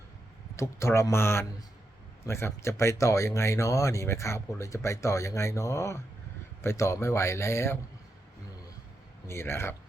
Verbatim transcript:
ทุกทรมานนะครับจะไปต่อยังไงเนาะนี่แม่ค้าพูดเลยจะไปต่อยังไงเนาะไปต่อไม่ไหวแล้วนี่แหละครับ